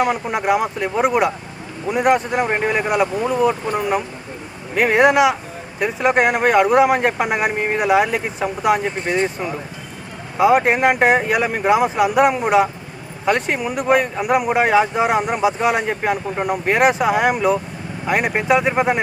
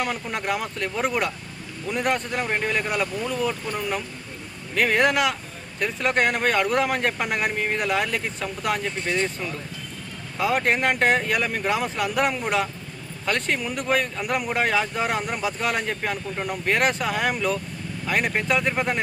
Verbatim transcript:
అనుకున్న గ్రామస్తులు ఎవరు కూడా గుణిరాశితం రెండు వేల ఎకరాల భూములు పోగొట్టుకుని ఉన్నాం. మేము ఏదైనా చరిత్రలోకి ఏమైనా పోయి అడుగుదామని చెప్పన్నా కానీ మీ మీద లారీలకి చంపుతా అని చెప్పి బెదిరిస్తుండు. కాబట్టి ఏంటంటే ఇలా మీ గ్రామస్తులు అందరం కూడా కలిసి ముందుకు పోయి అందరం కూడా యాజ్ ద్వారా అందరం బతకాలని చెప్పి అనుకుంటున్నాం. వేరే సహాయంలో ఆయన పెంచాల తిరుపతి